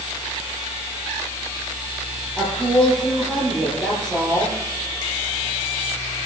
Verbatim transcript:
A cool two hundred, that's all.